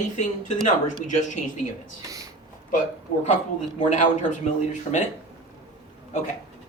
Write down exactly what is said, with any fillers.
anything to the numbers, we just change the units. But we're comfortable with more now in terms of milliliters per minute? Okay.